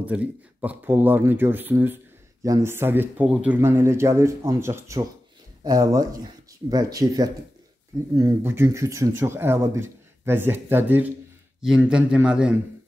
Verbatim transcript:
Bax, pollarını görürsünüz. Yəni, Sovet poludur, mən elə gəlir. Ancaq çox əla və keyfiyyət bugünkü üçün çox əla bir vəziyyətdədir. Yenidən deməliyim,